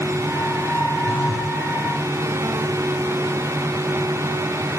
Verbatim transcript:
(no speech)